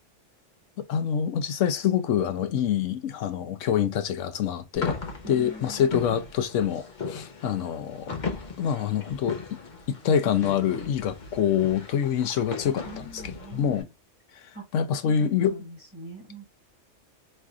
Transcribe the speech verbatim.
あの、実際すごく、あの、いい、あの、教員たちが集まって、で、まあ、生徒側としても、あの、まあ、あの、本当、い一体感のあるいい学校という印象が強かったんですけれども、あ、まあ、やっぱそういうよ、そうなんですね。